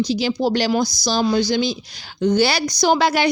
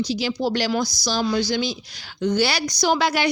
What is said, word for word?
qui gen problème ensemble, mes amis. Règle son bagage